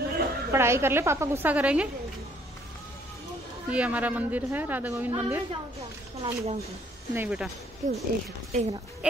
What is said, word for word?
पढ़ाई कर ले, पापा गुस्सा करेंगे। ये हमारा मंदिर है, राधा गोविंद मंदिर। नहीं बेटा, क्यों? एक एक ना